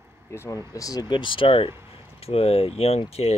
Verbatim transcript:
This one, this is a good start to a young kid.